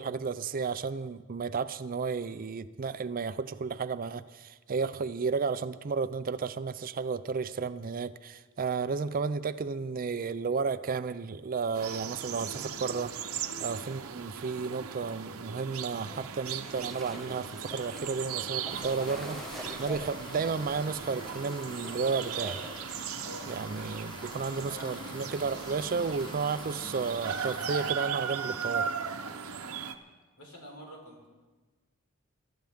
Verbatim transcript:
الحاجات الأساسية عشان ما يتعبش إن هو يتنقل، ما ياخدش كل حاجة معاه. هيخ- يراجع على شنطته مرة اتنين تلاتة عشان ما ينساش حاجة ويضطر يشتريها من هناك. آه لازم كمان يتأكد إن الورق كامل. لا يعني مثلا لو هنسافر بره، آه في في نقطة مهمة حتى إن أنت أنا بعملها في الفترة الأخيرة دي لما سافرت الطيارة بره، إن أنا بيخ- دايما معايا نسخة إلكترونية من الورق بتاعي. يعني بيكون عندي نسخة إلكترونية كده على فلاشة، ويكون معايا فلوس آه، احتياطية كده عنها على جنب للطوارئ. باشا انا مره كنت